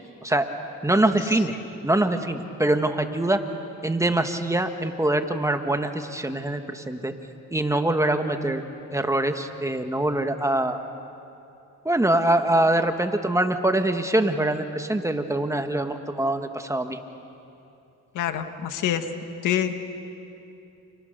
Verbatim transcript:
O sea, no nos define, no nos define, pero nos ayuda en demasía en poder tomar buenas decisiones en el presente y no volver a cometer errores, eh, no volver a, bueno, a, a de repente tomar mejores decisiones, ¿verdad? En el presente de lo que alguna vez lo hemos tomado en el pasado mismo. Claro, así es. Estoy